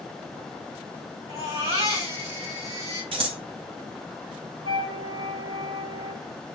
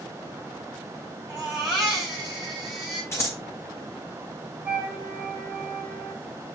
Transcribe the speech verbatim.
(no speech)